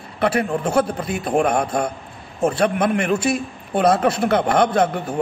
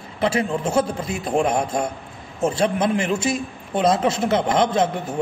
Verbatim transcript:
कठिन और दुखद प्रतीत हो रहा था। और जब मन में रुचि और आकर्षण का भाव जागृत हुआ